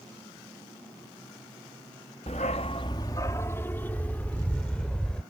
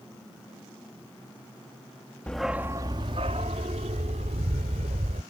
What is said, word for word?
(no speech)